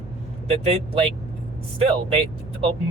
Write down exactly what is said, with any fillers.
that they, like, still, they...